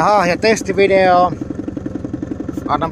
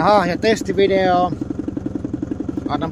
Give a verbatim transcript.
Aha, ja testivideo. Annan